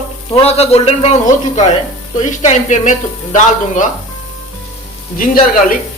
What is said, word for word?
थोड़ा सा golden brown हो चुका है तो इस टाइम पे मैं डाल दूंगा जिंजर गार्लिक।